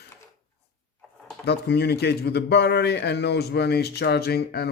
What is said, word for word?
that communicates with the battery and knows when it's charging and